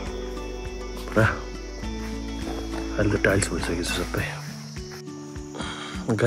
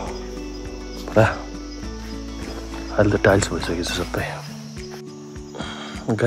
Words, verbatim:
पुरा अहिले त टाइल्स भइसकेको छ सबै।